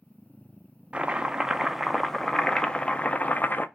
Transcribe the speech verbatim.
(no speech)